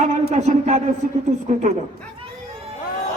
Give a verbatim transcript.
Amal da şimdi kadar sıkıntı sıkıntı